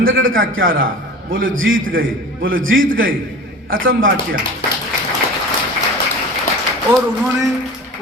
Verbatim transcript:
चंडगढ़ का क्या रहा? बोलो जीत गए, बोलो जीत गए। अचंभा किया। और उन्होंने